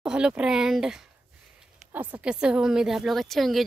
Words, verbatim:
Hello friend, आप सब कैसे हो? उम्मीद है आप लोग अच्छे होंगे।